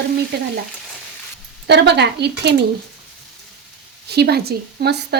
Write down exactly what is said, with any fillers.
मीठ घाला. तर बघा इथे मी ही भाजी मस्त